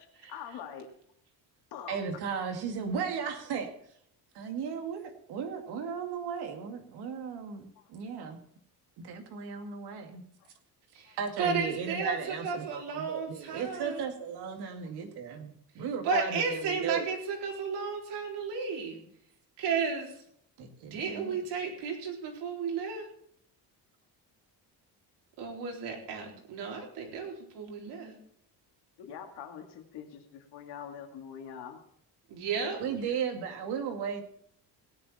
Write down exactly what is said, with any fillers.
I'm like, fuck. Avis called. She said, "Where y'all at?" Uh, yeah, we're we're we're on the way. We're we're um yeah, definitely on the way. But it still took us a long time. It took us a long time to get there. We were but it seemed like it took us a long time to leave. Cause didn't we take pictures before we left? Or was that after? No, I think that was before we left. Y'all probably took pictures before y'all left, when y'all. Yeah, we did, but we were waiting.